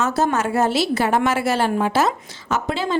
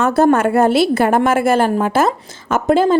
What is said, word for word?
బాగా మరగాలి, గడ మరగాలన్నమాట. అప్పుడే